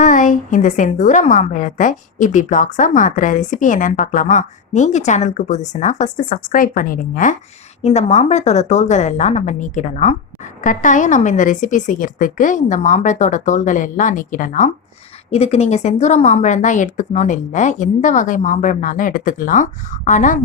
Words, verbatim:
Hi, இந்த செந்தூர மாம்பழத்தை இப்படி பிளாக்ஸாக மாற்றுற ரெசிபி என்னன்னு பார்க்கலாமா? நீங்கள் சேனலுக்கு புதுசுனா ஃபஸ்ட்டு சப்ஸ்கிரைப் பண்ணிவிடுங்க. இந்த மாம்பழத்தோட தோல்கள் எல்லாம் நம்ம நீக்கிடலாம். கட்டாயம் நம்ம இந்த ரெசிபி செய்கிறதுக்கு இந்த மாம்பழத்தோட தோல்கள் எல்லாம் நீக்கிடலாம். இதுக்கு நீங்கள் செந்தூர மாம்பழம் தான் எடுத்துக்கணும்னு இல்லை, எந்த வகை மாம்பழம்னாலும் எடுத்துக்கலாம். ஆனால்